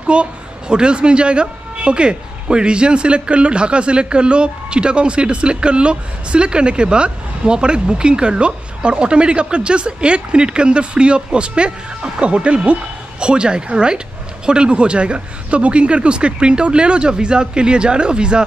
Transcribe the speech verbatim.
को होटल्स मिल जाएगा। ओके, कोई रीजन सिलेक्ट कर लो, ढाका सिलेक्ट कर लो, चिटागोंग सिलेक्ट कर लो। सिलेक्ट करने के बाद वहाँ पर एक बुकिंग कर लो और ऑटोमेटिक आपका जस्ट एक मिनट के अंदर फ्री ऑफ कॉस्ट पे आपका होटल बुक हो जाएगा। राइट, होटल बुक हो जाएगा। तो बुकिंग करके उसका एक प्रिंट आउट ले लो, जब वीज़ा के लिए जा रहे हो वीज़ा